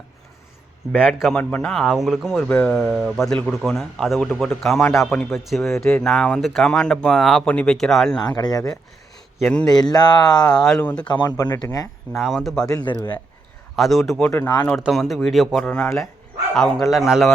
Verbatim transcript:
Bad comment பண்ணால் அவங்களுக்கும் ஒரு பதில் கொடுக்கணும். அதை விட்டு போட்டு கமாண்ட் ஆஃப் பண்ணி வச்சுட்டு, நான் வந்து கமாண்டை ஆஃப் பண்ணி வைக்கிற ஆள் நான் கிடையாது. எந்த எல்லா ஆளும் வந்து கமெண்ட் பண்ணிட்டுங்க, நான் வந்து பதில் தருவேன். அதை விட்டு போட்டு நான் ஒருத்தன் வந்து வீடியோ போடுறதுனால அவங்கெல்லாம் நல்ல